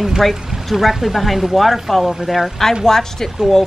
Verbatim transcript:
right directly behind the waterfall over there. I watched it go over.